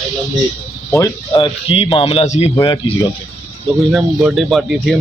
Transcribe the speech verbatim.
ਉਹ ਕੀ ਮਾਮਲਾ ਸੀ, ਹੋਇਆ ਕੀ ਸੀਗਾ ਉੱਥੇ? तो कुछ ना बर्थडे पार्टी थी